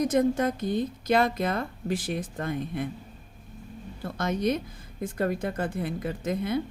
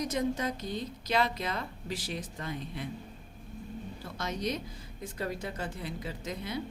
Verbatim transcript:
जनता की क्या क्या विशेषताएं हैं। तो आइए इस कविता का अध्ययन करते हैं।